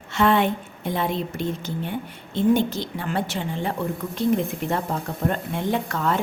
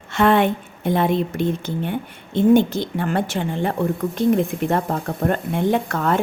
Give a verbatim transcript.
Hi, எல்லோரும் எப்படி இருக்கீங்க? இன்றைக்கி நம்ம சேனலில் ஒரு குக்கிங் ரெசிபி தான் பார்க்க போகிறோம். நல்ல கார